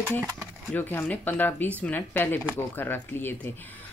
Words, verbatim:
थे जो कि हमने पंद्रह बीस मिनट पहले भिगो कर रख लिए थे।